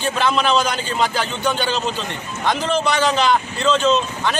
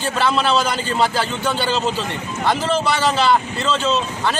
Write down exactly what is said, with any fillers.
బ్రాహ్మణవాదానికి మధ్య యుద్ధం జరగబోతుంది. అందులో భాగంగా ఈరోజు అనేక